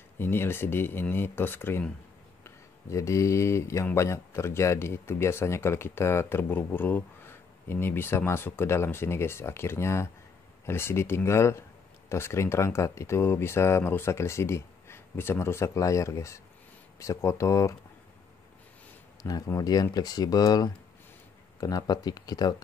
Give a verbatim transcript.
Ini L C D, ini touchscreen. Jadi yang banyak terjadi itu biasanya kalau kita terburu-buru ini bisa masuk ke dalam sini guys. Akhirnya L C D tinggal, touchscreen terangkat. Itu bisa merusak L C D, bisa merusak layar guys, bisa kotor. Nah kemudian fleksibel. Kenapa kita